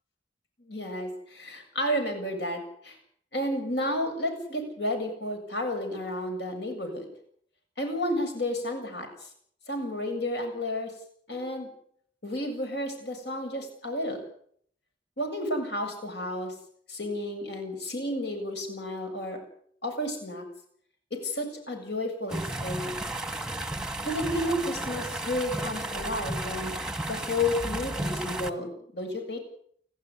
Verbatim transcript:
Yes, I remember that. And now let's get ready for caroling around the neighborhood. Everyone has their Santa hats, some reindeer antlers, and we've rehearsed the song just a little. Walking from house to house, singing and seeing neighbors smile or offer snacks, it's such a joyful experience. Filipino Christmas really comes alive when the whole community is involved, don't you think?